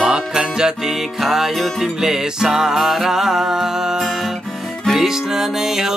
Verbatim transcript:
मक्खन जति खायो तिमीले सारा कृष्ण नै हो